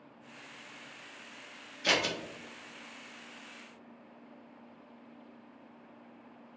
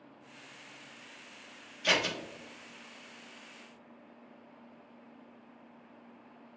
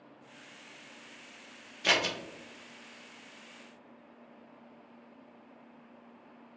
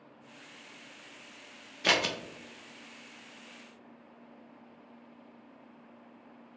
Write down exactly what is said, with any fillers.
(no speech)